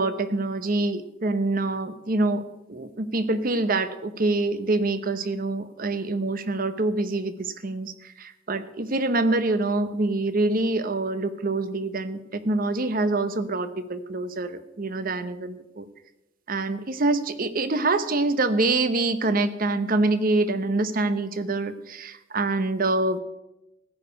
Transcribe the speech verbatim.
about technology, then uh, you know people feel that okay, they make us you know uh, emotional or too busy with the screens. But if we remember, you know, we really uh, look closely, then technology has also brought people closer, you know, than even before. And it has ch- it has changed the way we connect and communicate and understand each other. And uh,